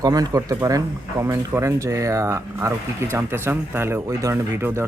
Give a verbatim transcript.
comment করতে পারেন, comment করেন যে আরও কী কী জানতে চান, তাহলে ওই ধরনের ভিডিও দেওয়ার